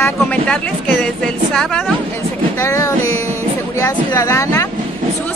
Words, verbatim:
A comentarles que desde el sábado el secretario de Seguridad Ciudadana, sus